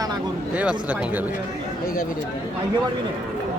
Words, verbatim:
এই বাচ্চাটা কোন যাবে? এই গাবি রে। আইগে পারবি না।